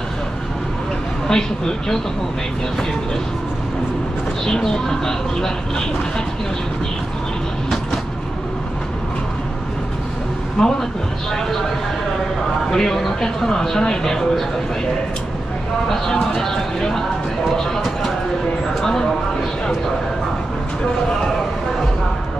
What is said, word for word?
快速京都方面にお強くです。新大阪、茨城、高槻の順に止まります。まもなく発車いたします。ご利用のお客様は車内でお待ちください。発車の列車が揺れますのでご注意ください。まもなく発車いたします。